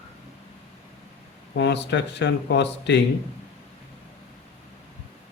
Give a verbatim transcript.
construction costing